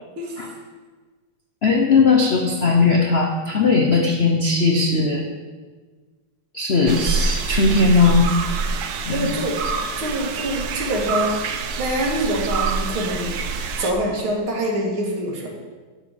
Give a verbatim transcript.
哎，那那时候三月它它那里的天气是是春天吗？嗯，就就就基本上来安利的话，你可能早晚需要搭一个衣服，有时候。